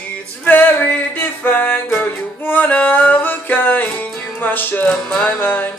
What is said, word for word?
It's very divine, girl, you're one of a kind. You mash up my mind.